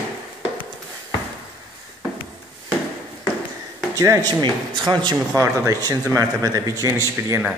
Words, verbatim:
Girən kimi, çıxan kimi yuxarıda da ikinci mərtəbədə bir geniş bir yenə